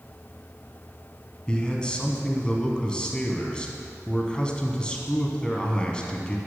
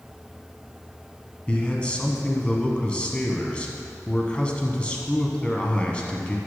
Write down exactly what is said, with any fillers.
He had something the look of sailors who were accustomed to screw up their eyes to get